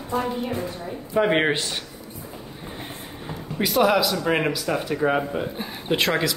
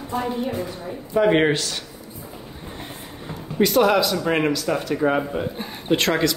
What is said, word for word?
Five years, right? Five years. We still have some random stuff to grab, but the truck is